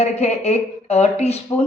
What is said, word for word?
तर इथे एक टीस्पून